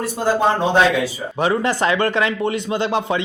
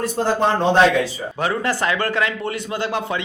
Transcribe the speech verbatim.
Police મથકમાં નોંધાઈ ગઈ છે. ભરૂચના સાયબર ક્રાઇમ પોલીસ મથકમાં ફરિયાદ